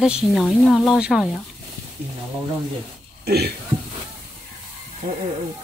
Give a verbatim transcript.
这是鸟鸟老少呀。鸟老少的。哦哦哦。